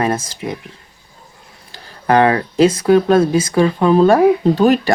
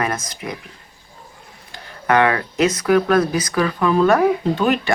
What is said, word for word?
Minus two A B. R A square plus B square formula দুইটা